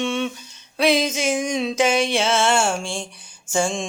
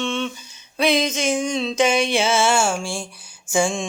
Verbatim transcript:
विचिन्तयामि सन्